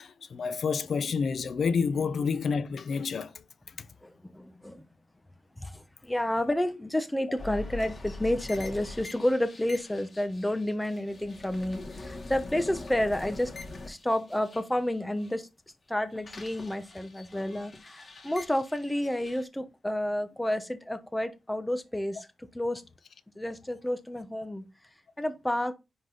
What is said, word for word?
So my first question is, uh, where do you go to reconnect with nature? Yeah, when I just need to con- connect with nature, I just used to go to the places that don't demand anything from me. The places where I just stop uh, performing and just start like being myself as well. Uh, most oftenly, I used to uh, qui- sit a quiet outdoor space to close, just uh, close to my home, and a park